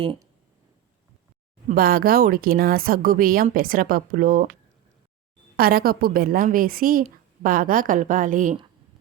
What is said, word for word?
బాగా ఉడికిన సగ్గుబియ్యం పెసరపప్పులో అరకప్పు బెల్లం వేసి బాగా కలపాలి.